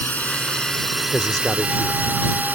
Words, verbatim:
Because he's got it here.